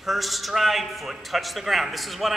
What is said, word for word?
Her stride foot touch the ground. This is what